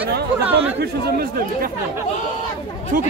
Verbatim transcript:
The bombing Christians and Muslims, definitely. Talk